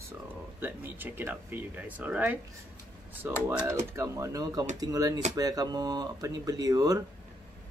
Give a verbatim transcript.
So let me check it out for you guys. Alright. So while kamu anu, kamu tinggalan ni supaya kamu apa ni beliur.